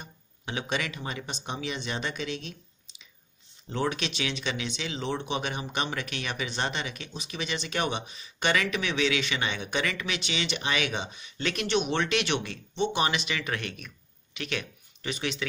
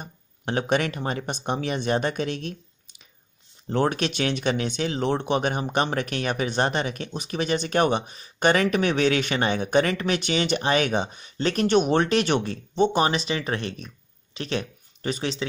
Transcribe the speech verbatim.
मतलब करंट हमारे पास कम या ज़्यादा करेगी लोड के चेंज करने से। लोड को अगर हम कम रखें या फिर ज़्यादा रखें, उसकी वजह से क्या होगा, करंट में वेरिएशन आएगा, करंट में चेंज आएगा, लेकिन जो वोल्टेज होगी वो कांस्टेंट रहेगी। ठीक है, तो इसको इस तरीके